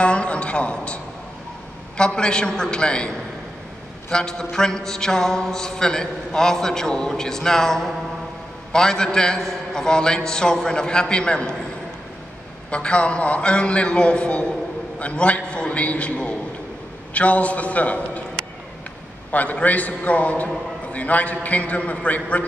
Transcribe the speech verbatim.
and heart, publish and proclaim that the Prince Charles Philip Arthur George is now, by the death of our late sovereign of happy memory, become our only lawful and rightful liege lord, Charles the Third, by the grace of God, of the United Kingdom of Great Britain,